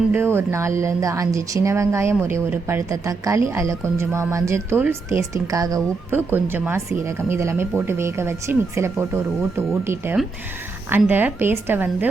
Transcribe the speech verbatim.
ஒரு நாலுலேருந்து அஞ்சு சின்ன வெங்காயம், ஒரே ஒரு பழுத்த தக்காளி, அதில் கொஞ்சமாக மஞ்சள்தூள், டேஸ்டிங்காக உப்பு, கொஞ்சமாக சீரகம் இதெல்லாமே போட்டு வேக வச்சு மிக்சியில் போட்டு ஒரு ஓட்டு ஓட்டிட்டு அந்த பேஸ்ட்டை வந்து